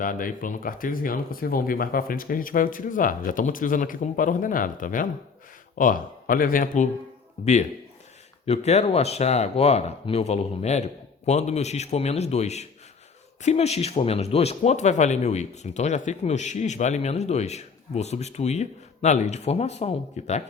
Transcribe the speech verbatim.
Aí plano cartesiano, que vocês vão ver mais para frente que a gente vai utilizar. Já estamos utilizando aqui como para-ordenado, tá vendo? Ó, olha o exemplo B. Eu quero achar agora o meu valor numérico quando o meu x for menos dois. Se meu x for menos dois, quanto vai valer meu y? Então, eu já sei que meu x vale menos dois. Vou substituir na lei de formação, que está aqui.